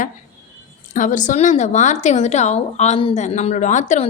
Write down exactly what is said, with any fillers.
அவர் சொன்ன அந்த வார்த்தை வந்துட்டு அவ் அந்த நம்மளோட ஆத்தர் வந்து